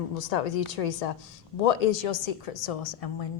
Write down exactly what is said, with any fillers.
We'll start with you, Teresa. What is your secret sauce and when